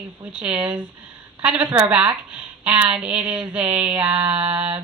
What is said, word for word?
which is kind of a throwback, and it is a uh,